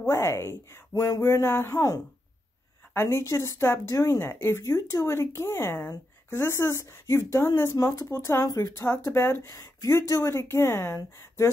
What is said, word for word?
way when we're not home. I need you to stop doing that. If you do it again, because this is, you've done this multiple times, we've talked about it. If you do it again, there's